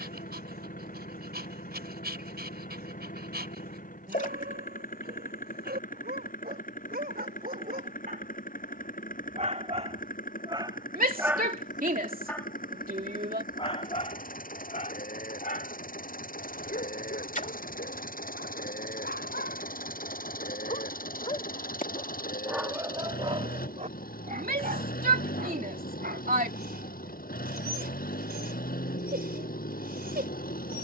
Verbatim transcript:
Mister Penis, do you like... Mister Penis, I...